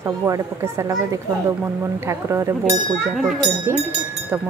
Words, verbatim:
सब आड़े पकई सारा देखो मुनमुन ठाकुर बो पूजा कर।